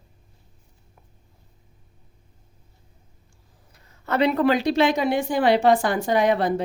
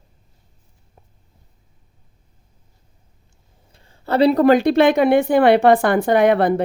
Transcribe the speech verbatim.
अब इनको मल्टीप्लाई करने से हमारे पास आंसर आया वन बाई